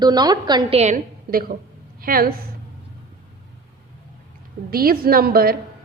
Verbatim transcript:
do not contain, देखो, hence these number